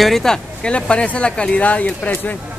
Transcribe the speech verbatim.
Señorita, ¿qué le parece la calidad y el precio